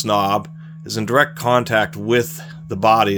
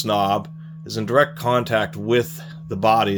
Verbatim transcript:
snob is in direct contact with the body